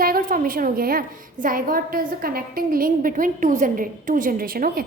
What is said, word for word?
Zygote formation हो गया यार. Zygote is the connecting link between two genre to generation. Okay,